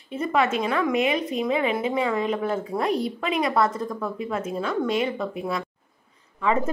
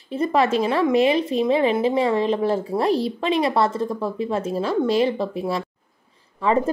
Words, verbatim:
இது பார்த்தீங்கன்னா male female ரெண்டுமே அவைலபிளாக இருக்குங்க. இப்போ நீங்கள் பார்த்துருக்க பப்பி பார்த்தீங்கன்னா மேல் பப்பிங்க. அடுத்து